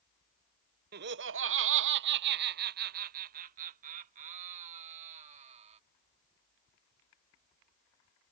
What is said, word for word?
(no speech)